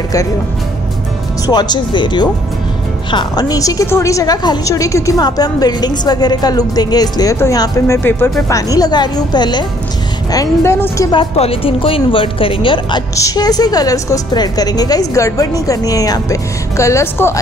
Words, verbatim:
कर रही हूँ, स्वॉचेस दे रही हूँ। हाँ, और नीचे की थोड़ी जगह खाली छोड़ी क्योंकि वहाँ पे हम बिल्डिंग्स वगैरह का लुक देंगे इसलिए। तो यहाँ पे मैं पेपर पे पानी लगा रही हूँ पहले, एंड देन उसके बाद पॉलीथीन को इन्वर्ट करेंगे और अच्छे से कलर्स को स्प्रेड करेंगे। गाइस गड़बड़ नहीं करनी है यहाँ पे, कलर्स को